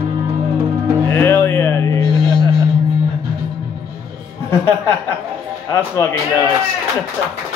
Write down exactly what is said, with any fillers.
Hell yeah, dude. That's fucking nice.